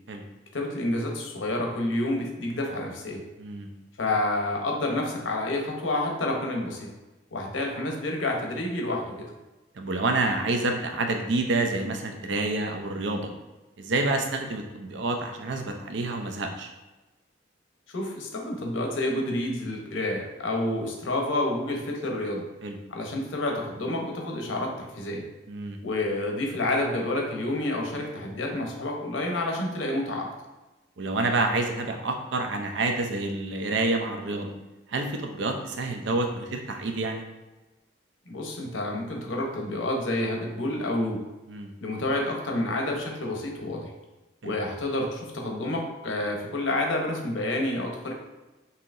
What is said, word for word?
حلو. كتابة الإنجازات الصغيرة كل يوم بتدّيك دفعة نفسية، فقدّر نفسك على أي خطوة حتى لو كانت بسيطة، وهتلاقي الحماس بيرجع تدريجي لوحده كده. طب ولو أنا عايز أبدأ عادة جديدة زي مثلًا القراية أو الرياضة، إزاي بقى أستخدم التطبيقات عشان أثبت عليها وما أزهقش؟ شوف استخدم تطبيقات زي goodreads للقراية أو strava وجوجل فيت للرياضة، حلو. علشان تتابع تقدمك وتاخد إشعارات تحفيزية، إمم. وضيف العادة لجدولك اليومي أو شارك تحديات مع صحابك أونلاين علشان تلاقي متعة أكتر. ولو أنا بقى عايز أتابع أكتر عن عادة زي القراية مع الرياضة، هل في تطبيقات تسهّل دوّة من غير تعقيد يعني؟ بُص أنت ممكن تجرب تطبيقات زي habitbull أو loop إمم. لمتابعة أكتر من عادة بشكل بسيط وواضح، حلو. وهتقدر تشوف تقدمك آه، في كل عادة برسم بياني أو تقارير